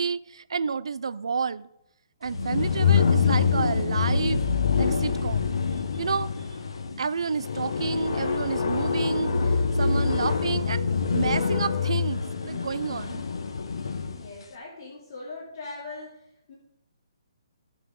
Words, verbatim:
and notice the world. And family travel is like a live like sitcom. You know, everyone is talking, everyone is moving, someone laughing and messing up things like going on. Yes, I think solo travel